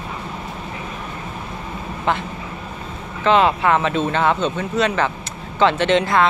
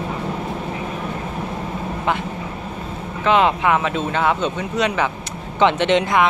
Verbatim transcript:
ไปก็พามาดูนะคะเผื่อเพื่อนๆแบบก่อนจะเดินทาง